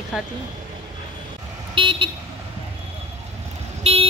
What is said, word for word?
दिखाती हूँ।